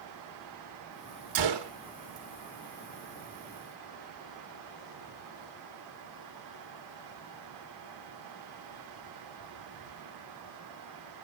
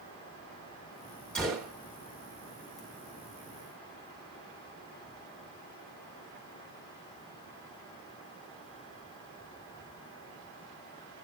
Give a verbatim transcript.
(no speech)